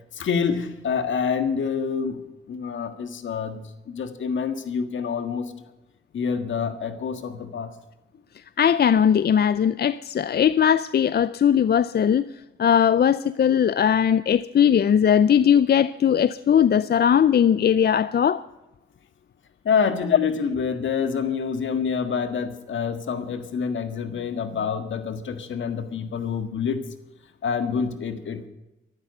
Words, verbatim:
scale uh, and uh, uh, is uh, just immense. You can almost hear the echoes of the past. I can only imagine. It's it must be a truly versatile, uh, versatile and experience. Uh, did you get to explore the surrounding area at all? Yeah, I did a little bit. There's a museum nearby that's uh, some excellent exhibit about the construction and the people who built and built it. it.